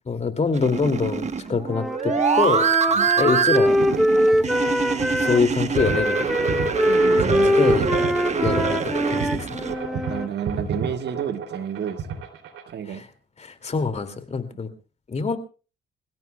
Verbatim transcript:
そう、だからどんどんどんどん近くなってって、え、うちら、そういう関係よね、みたいな感じで、やられてる感じですね。なんか、なんかイメージ通りっていうのはどうですか、海外。そうなんですよ。なんか日本